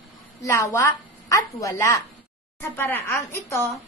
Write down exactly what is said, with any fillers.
lawa at wala. Sa paraang ito,